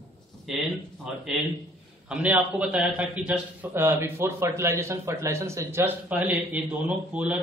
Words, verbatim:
N और N. हमने आपको बताया था कि जस्ट बिफोर फर्टिलाइजेशन फर्टिलाइजेशन से जस्ट पहले ये दोनों पोलर